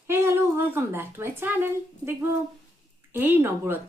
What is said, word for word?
Hey, hello, welcome back to my channel. দেখো এই নবরত্ন